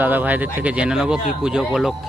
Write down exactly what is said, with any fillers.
দাদা ভাইদের থেকে জেনে নেবো কি পুজো উপলক্ষে